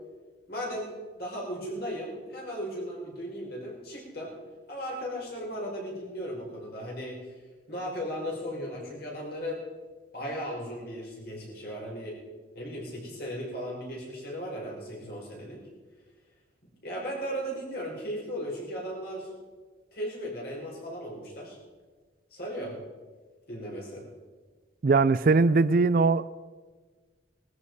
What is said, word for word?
Madem daha ucundayım, hemen ucundan bir döneyim dedim. Çıktım. Ama arkadaşlarım arada bir dinliyorum o konuda. Hani ne yapıyorlar, nasıl oynuyorlar? Çünkü adamların bayağı uzun bir geçmişi var. Hani ne bileyim sekiz senelik falan bir geçmişleri var herhalde, sekiz on senelik. Ya ben de arada dinliyorum. Keyifli oluyor çünkü adamlar tecrübeler, elmas falan olmuşlar. Sarıyor dinlemesi. Yani senin dediğin o